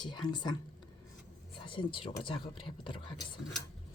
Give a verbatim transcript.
항상 사 센티미터로 작업을 해보도록 하겠습니다.